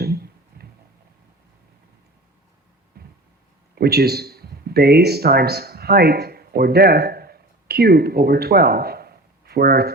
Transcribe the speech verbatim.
which is base times height or depth cubed over twelve for our